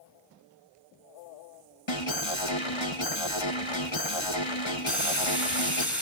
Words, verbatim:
(no speech)